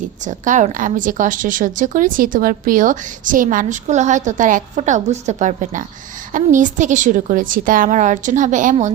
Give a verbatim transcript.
দিচ্ছ, কারণ আমি যে কষ্ট সহ্য করেছি তোমার প্রিয় সেই মানুষগুলো হয়তো তার এক ফোঁটাও বুঝতে পারবে না। আমি নিজ থেকে শুরু করেছি, তাই আমার অর্জন হবে এমন